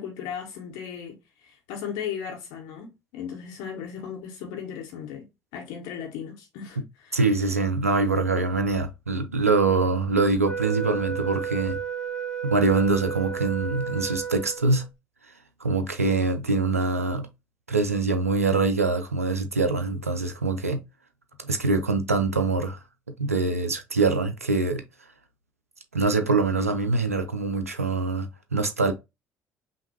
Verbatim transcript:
cultura bastante, bastante diversa, ¿no? Entonces eso me parece como que súper interesante aquí entre latinos. Sí, sí, sí, no, y por acá bienvenida. L- Lo, lo digo principalmente porque Mario Mendoza como que en, en sus textos como que tiene una presencia muy arraigada como de su tierra, entonces como que escribe con tanto amor de su tierra que, no sé, por lo menos a mí me genera como mucho nostalgia